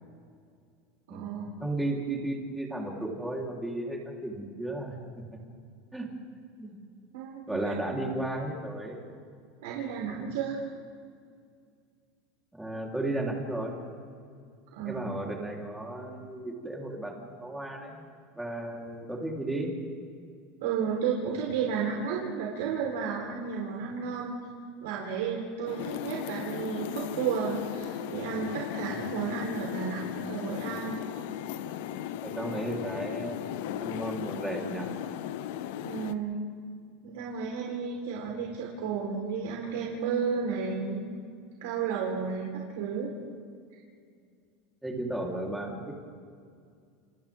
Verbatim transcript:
Ừ. Xong đi đi đi đi làm thủ tục thôi, còn đi hết quá trình thì chưa. Ừ. Gọi là đã đi qua hết rồi. Đã đi Đà Nẵng chưa? À, tôi đi Đà Nẵng rồi. Ờ. Nghe bảo đợt này có dịp lễ hội bắn pháo hoa đấy, và có thích thì đi. Ừ, tôi cũng thích đi Đà Nẵng lắm. Đợt trước tôi vào ăn nhiều món ăn ngon. Vào đấy tôi thích nhất là đi food tour, đi ăn tất cả các món ăn ở Đà Nẵng, ở Hội An. Ở trong đấy thì cái ăn ngon mà rẻ nhỉ. Ừ. Người ta mới hay đi kiểu đi chợ cồn, đi ăn kem bơ này, cao lầu này, các thứ. Thế chứng tỏ là bạn thích